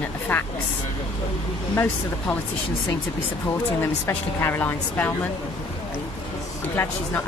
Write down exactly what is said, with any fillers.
At the facts, most of the politicians seem to be supporting them, especially Caroline Spelman. I'm glad she's not